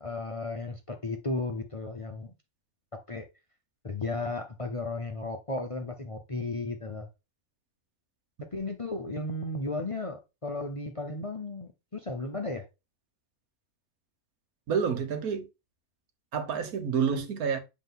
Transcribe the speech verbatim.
eee, yang seperti itu gitu loh, yang capek kerja, apalagi orang yang ngerokok itu kan pasti ngopi gitu loh. Tapi ini tuh yang jualnya kalau di Palembang susah, belum ada ya? Belum sih, tapi apa sih dulu sih kayak